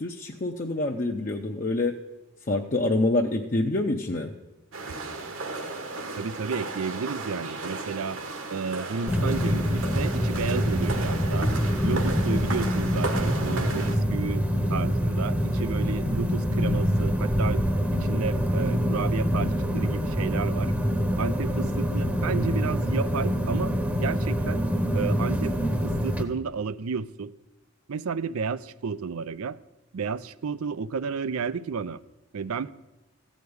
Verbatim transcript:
Düz çikolatalı var diye biliyordum. Öyle farklı aromalar ekleyebiliyor mu içine? Tabii tabii ekleyebiliriz yani. Mesela e, Hindistan cevizinde içi beyaz oluyor biraz daha. Lotus suyu biliyorsunuz zaten. Lotus suyu tarzında. İçi böyle lotus kreması, hatta içinde e, kurabiye parçacıkları gibi şeyler var. Antep fıstıklı bence biraz yapar ama gerçekten e, Antep fıstığı tadını da alabiliyorsun. Mesela bir de beyaz çikolatalı var aga. Beyaz çikolatalı o kadar ağır geldi ki bana. Ben